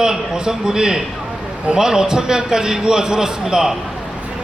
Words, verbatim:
고성군이 오만 오천 명까지 인구가 줄었습니다.